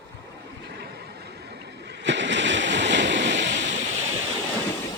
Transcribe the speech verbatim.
(no speech)